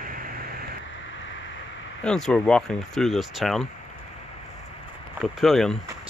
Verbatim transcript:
As we're walking through this town, Papillion